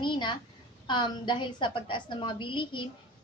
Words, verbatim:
kanina, um, dahil sa pagtaas ng mga bilihin,